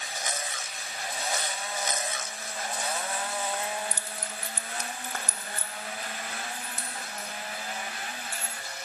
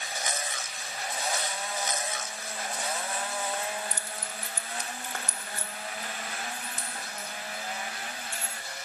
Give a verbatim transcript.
(no speech)